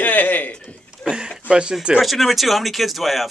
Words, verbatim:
Yay! Question two. Question number two. How many kids do I have?